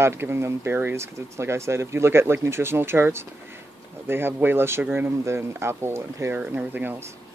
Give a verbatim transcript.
Not giving them berries because it's like I said, if you look at like nutritional charts, uh, they have way less sugar in them than apple and pear and everything else.